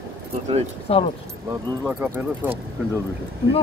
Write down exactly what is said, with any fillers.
Tot treci. Salut! La dus la capelă sau când o duce?